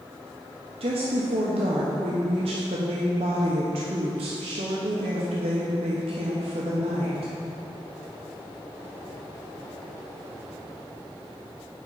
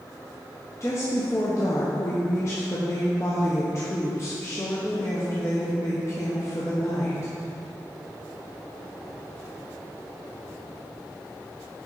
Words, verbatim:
Just before dark, we reached the main body of troops shortly after they had made camp for the night.